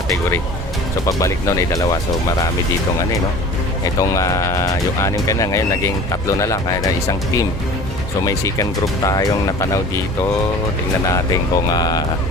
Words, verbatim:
category. So pagbalik noon ay dalawa. So marami ditong ano eh, no? Itong uh, yung anim ka na ngayon naging tatlo na lang, kaya isang team. So may second group tayong natanaw dito. Tingnan natin kung uh,